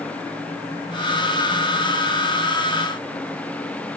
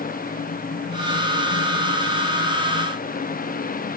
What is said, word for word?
(no speech)